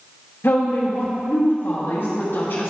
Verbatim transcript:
Tell me what new follies the Duchess